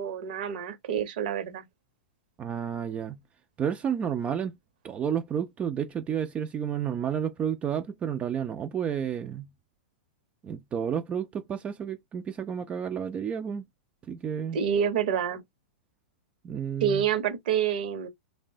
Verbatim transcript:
nada más que eso, la verdad. Ah, ya. Pero eso es normal en todos los productos. De hecho, te iba a decir así como es normal en los productos de Apple, pero en realidad no, pues en todos los productos pasa eso que, que empieza como a cagar la batería, pues. Así que... Sí, es verdad. mm, Sí, aparte.